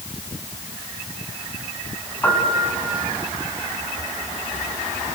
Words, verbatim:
(no speech)